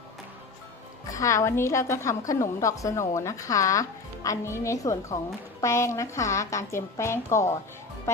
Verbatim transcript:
ค่ะวันนี้เราจะทำขนมดอกสโหน่นะคะอันนี้ในส่วนของแป้งนะคะการเตรียมแป้งก่อน